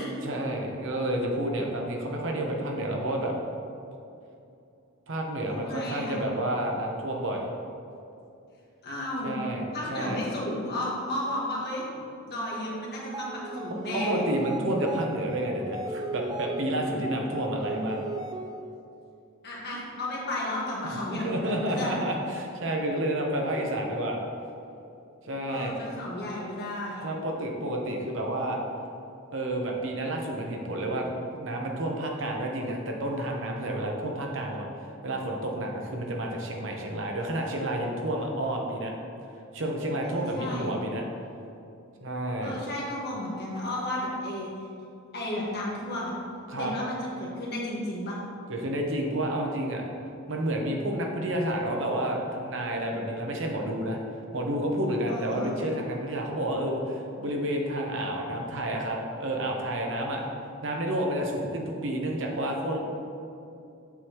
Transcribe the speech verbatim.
ใช่ก็เลยจะพูดเนี่ยแบบนี้เขาไม่ค่อยนิยมไปภาคเหนือแล้วเพราะว่าแบบภาคเหนือมันค่อนข้างจะแบบว่าน้ำท่วมบ่อยอ้าวใช่ภาคเหใช่นือไม่สูงเพราะเพราะบอกว่าเอ้ยดอยเยอะมันน่าจะต้องแบบสูงแน่เพราะปกติมันท่วมแต่ภาคเหนือไม่ไงเดี๋ยวนี้แบบแบบปีล่าสุดที่น้ำท่วมอะไรมาอ่ะอ่ะเอาไม่ไปแล้วกลับมาเขาใหญ่ก็ได้ใช่คือเลยเราไปภาคอีสานดีกว่าใช่เออไปเขาใหญ่ก็ได้ถ้าปกติปกติคือแบบว่าเออแบบปีนั้นล่าสุดมันเห็นผลเลยว่าน้ำมันท่วมภาคกลางก็จริงนะแต่ต้นทางน้ำเลยเวลาท่วมภาคกลางอะเวลาฝนตกหนักอะคือมันจะมาจากเชียงใหม่เชียงรายโดยขนาดเชียงรายยังท่วมอ่ะอ้อปีนั้นช่วงเชียงรายท่วมแบบมีใช่หนวดปีนั้นใช่เออใช่ก็งงเหมือนกันนะอ้อว่าแบบเอไอแบบน้ำท่วมอะเป็นว่ามันครับ จะเกิดขึ้นได้จริงๆปะเกิดขึ้นได้จริงเพราะว่าเอาจริงอ่ะมันเหมือนมีพวกนักวิทยาศาสตร์เขาแบบว่าทำนายอะไรแบบนี้แล้วไม่ใช่หมอดูนะหมอดูก็พูดเหมือนเอกันแต่ว่าเป็นอเชื่อทางนักวิทยาศาสตร์เขาบอกว่าเออบริเวณทางอ่าวน้ำไทยอะครับเอออ่าวไทยน้ำอ่ะน้ำในโลกมันจะสูงขึ้นทุกปีเนื่องจากว่าโค